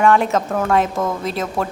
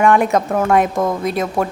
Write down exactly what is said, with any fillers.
நாளைக்கு அப்புறம் நான் இப்போது வீடியோ போட்டு